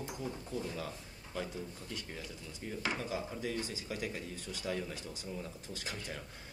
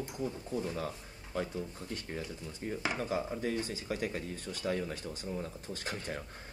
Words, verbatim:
高度な割と駆け引きをやってると思うんですけど、なんかあれで要するに世界大会で優勝したような人がそのままなんか投資家みたいな